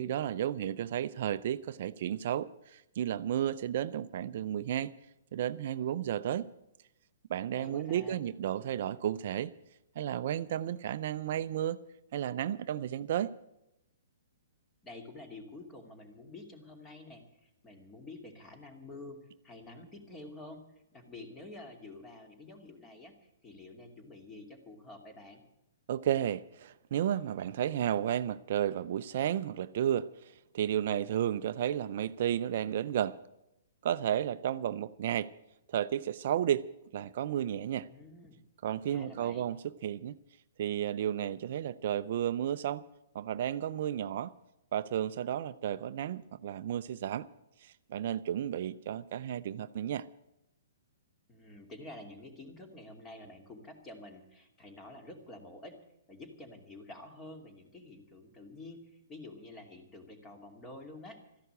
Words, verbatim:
Khi đó là dấu hiệu cho thấy thời tiết có thể chuyển xấu, như là mưa sẽ đến trong khoảng từ mười hai cho đến hai mươi bốn giờ tới. Bạn Hay đang quá muốn biết ta. á, nhiệt độ thay đổi cụ thể hay là quan tâm đến khả năng mây mưa hay là nắng ở trong thời gian tới? Đây cũng là điều cuối cùng mà mình muốn biết trong hôm nay nè. Mình muốn biết về khả năng mưa hay nắng tiếp theo hơn. Đặc biệt nếu như là dựa vào những cái dấu hiệu này á, thì liệu nên chuẩn bị gì cho phù hợp vậy bạn? Ok, nếu á, mà bạn thấy hào quang mặt trời vào buổi sáng hoặc là trưa thì điều này thường cho thấy là mây ti nó đang đến gần. Có thể là trong vòng một ngày thời tiết sẽ xấu đi, là có mưa nhẹ nha. Ừm, Còn khi ra mà là cầu vậy. vồng xuất hiện á, thì à, điều này cho thấy là trời vừa mưa xong hoặc là đang có mưa nhỏ, và thường sau đó là trời có nắng hoặc là mưa sẽ giảm. Bạn nên chuẩn bị cho cả hai trường hợp này nha. Ừm, tính ra là những cái kiến thức ngày hôm nay mà bạn cung cấp cho mình phải nói là rất là bổ ích và giúp cho mình hiểu rõ hơn về những cái hiện tượng tự nhiên, ví dụ như là hiện tượng về cầu vồng đôi luôn á.